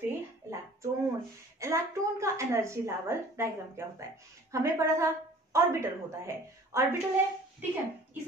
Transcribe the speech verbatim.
the electron. Electron का energy level diagram क्या होता है, हमें पढ़ा था ऑर्बिटल होता है, ऑर्बिटल है, ठीक है। इस